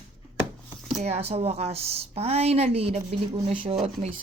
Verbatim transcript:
Kaya sa wakas, finally, nabili ko na siya at may